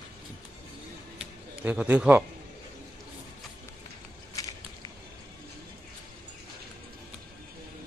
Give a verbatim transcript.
देखो देखो